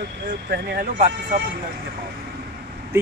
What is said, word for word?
पहने हेलो बाकी सब